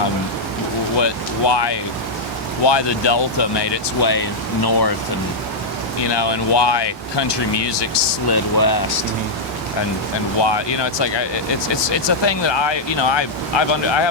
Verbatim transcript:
Um, what, why, why the Delta made its way north, and you know, and why country music slid west, mm-hmm. and and why, you know, it's like it's it's it's a thing that I, you know, I I've under I have